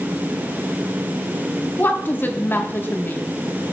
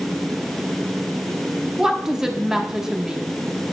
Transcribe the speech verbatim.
What does it matter to me?